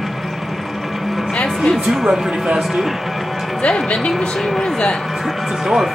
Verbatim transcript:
You do run pretty fast, dude. Is that a vending machine? What is that? It's a door.